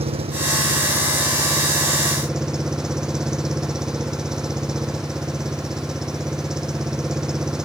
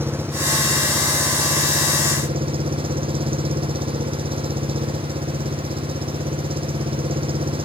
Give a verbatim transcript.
(no speech)